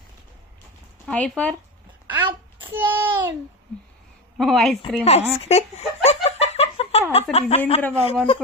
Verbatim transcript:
I for ice cream. Oh, ice cream. Ice cream. Asli Indra Baba